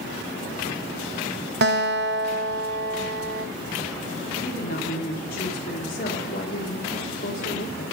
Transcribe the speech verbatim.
You know, when you choose for yourself, what would you choose for yourself?